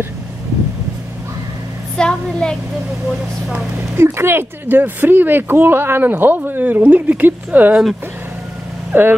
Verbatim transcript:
Hetzelfde lijkt de bewoners van. U krijgt de Freeway Cola aan een halve euro, niet de kip. Um, um,